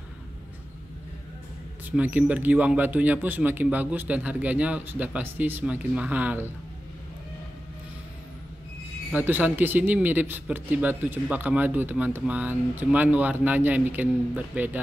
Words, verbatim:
Semakin bergiwang batunya pun semakin bagus dan harganya sudah pasti semakin mahal. Batu sunkist ini mirip seperti batu cempaka madu teman-teman, cuman warnanya yang bikin berbeda.